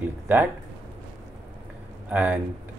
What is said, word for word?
click that, and